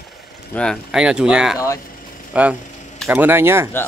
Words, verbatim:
À, anh là chủ vâng, nhà. Rồi. Vâng, cảm ơn anh nhá. Dạ.